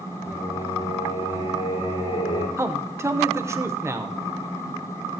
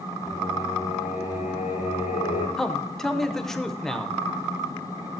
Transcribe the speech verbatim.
Come, tell me the truth now.